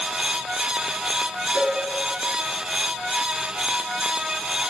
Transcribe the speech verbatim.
(no speech)